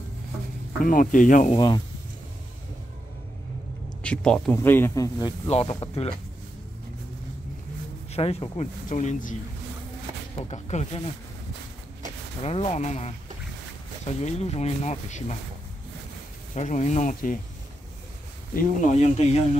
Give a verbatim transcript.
nó chỉ dậu chỉ bỏ tủ cây này rồi lọt vào tư lại sai số quân trong liên gì có cả cơ thế này nó lọt nó mà sao dưới lúc trong liên nó thì xí mà sao trong liên nó thì yêu nóยัง 这样